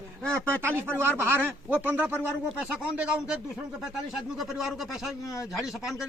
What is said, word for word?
पैंतालीस परिवार बाहर हैं, वो पंद्रह परिवारों को पैसा कौन देगा? उनके दूसरों के पैंतालीस आदमियों के परिवारों का पैसा झाड़ी सपान कर